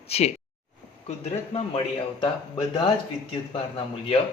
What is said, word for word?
છે. કુદરતમાં મળી આવતા બધા જ વિદ્યુતભારના મૂલ્ય